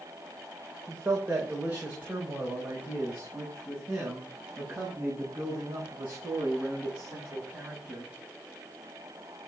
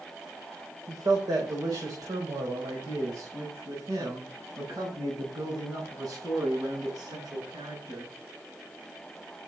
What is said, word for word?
He felt that delicious turmoil of ideas which, with him, accompanied the building up of a story round its central character.